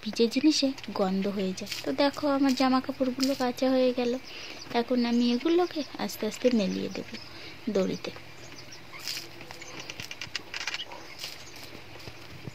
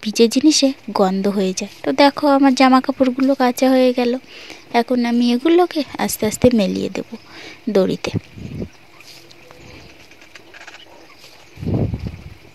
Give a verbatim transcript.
ভিজে জিনিসে গন্ধ হয়ে যায়। তো দেখো আমার জামা কাপড়গুলো কাঁচা হয়ে গেল। এখন আমি এগুলোকে আস্তে আস্তে মেলিয়ে দেব দড়িতে।